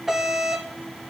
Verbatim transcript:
(no speech)